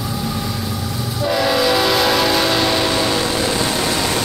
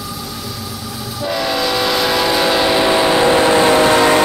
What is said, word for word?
(no speech)